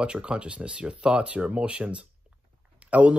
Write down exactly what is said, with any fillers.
about your consciousness, your thoughts, your emotions. I will